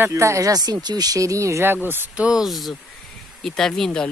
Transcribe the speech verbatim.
Já, tá, já sentiu o cheirinho já gostoso. E tá vindo, olha.